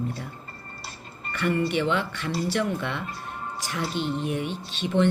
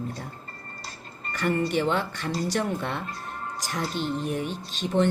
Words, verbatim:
입니다. 관계와 감정과 자기 이해의 기본